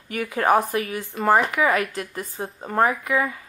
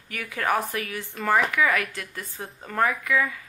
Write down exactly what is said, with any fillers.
You could also use marker. I did this with a marker.